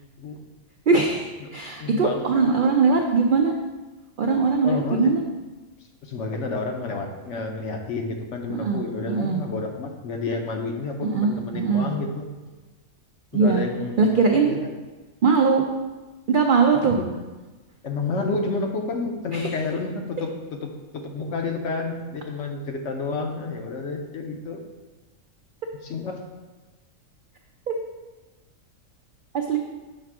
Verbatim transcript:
Itu orang-orang lewat gimana? Orang-orang lewat gimana? Sebagian ada orang ngelewat ngeliatin gitu kan, cuma aku gitu dan aku udah mat nggak dia yang malu ini aku temen-temenin doang gitu. Iya. Lah kirain malu, nggak malu tuh? Emang malu, cuma aku kan ternyata kayak Harun kan tutup tutup tutup muka gitu kan, dia cuma cerita doang, ya udah aja gitu. Singkat. Asli.